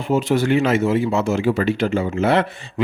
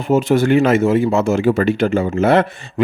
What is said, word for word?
ஃபோர்ஸஸ்லையும் நான் இது வரைக்கும் பார்த்த வரைக்கும் ப்ரெடிக்டட் லெவனில்